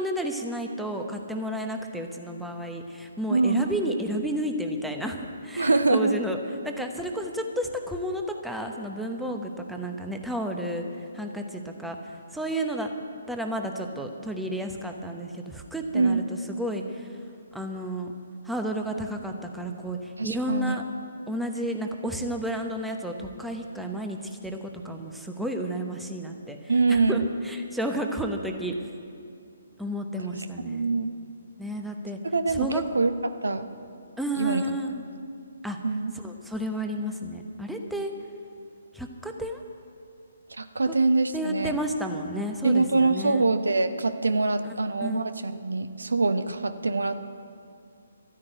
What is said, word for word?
ねだりしないと買ってもらえなくて、うちの場合もう選びに選び抜いてみたいな当時のなんかそれこそちょっとした小物とか、その文房具とかなんかね、タオル、ハンカチとかそういうのだったらまだちょっと取り入れやすかったんですけど、服ってなるとすごい、うん、あのハードルが高かったから、こういろんな同じなんか推しのブランドのやつを特会引っかえ毎日着てる子とかもすごい羨ましいなって、うん、小学校の時思ってましたね。うん、ね、だって小学校良かった。うん。あ、そう、それはありますね。あれって百貨店？百貨店でしたね。で売ってましたもんね。そうですよね。祖母で買ってもらった、あのおばあちゃんに祖母に買ってもらっ